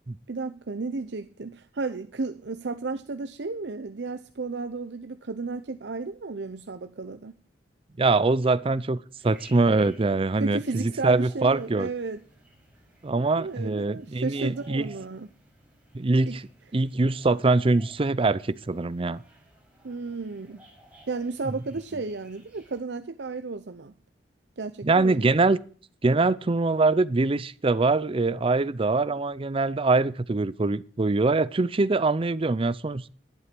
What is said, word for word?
Bir dakika, ne diyecektim? Ha, kı- satrançta da şey mi? Diğer sporlarda olduğu gibi kadın erkek ayrı mı oluyor müsabakalara? Ya o zaten çok saçma, evet, yani Çünkü hani fiziksel fiziksel bir bir şey fark yok. yok. Evet. Değil Ama mi? e, en iyi Şaşırdım ilk ona. ilk ilk yüz satranç oyuncusu hep erkek sanırım ya. Hmm. Yani müsabakada şey yani değil mi? Kadın erkek ayrı o zaman. Gerçekten Yani öyle. genel genel turnuvalarda birleşik de var, e, ayrı da var ama genelde ayrı kategori koy- koyuyorlar. Ya Türkiye'de anlayabiliyorum. Yani sonuçta